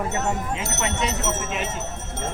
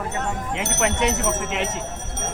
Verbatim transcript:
यायची पंच्याऐंशी फक्त द्यायची.